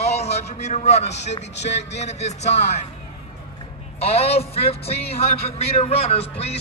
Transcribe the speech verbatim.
All one hundred meter runners should be checked in at this time. All fifteen hundred meter runners, please